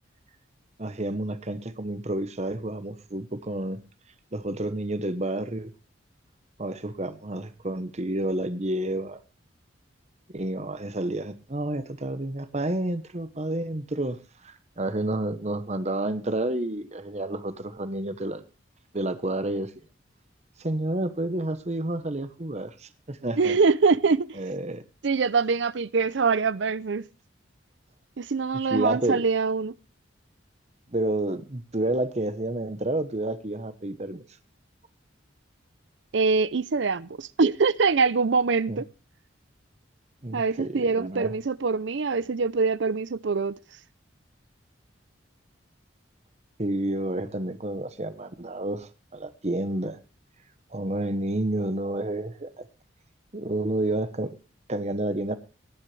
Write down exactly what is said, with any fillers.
Hacíamos una cancha como improvisada y jugábamos fútbol con los otros niños del barrio. A veces jugábamos a la escondida, a la lleva. Y mi mamá se salía, no, esta tarde, para adentro, para adentro. A veces nos, nos mandaba a entrar y ya los otros niños de la, de la cuadra y decían, señora, ¿puede dejar a su hijo a salir a jugar? eh, Sí, yo también apliqué eso varias veces. Que si no, no lo sí, dejaban pero, salir a uno. Pero, ¿tú eras la que decían entrar o tú eras la que ibas a pedir permiso? Eh, hice de ambos en algún momento. A veces Sí, pidieron no. permiso por mí, a veces yo pedía permiso por otros. Y yo a veces también cuando hacía mandados a la tienda, uno de niño, uno, es- uno iba ca- caminando a la tienda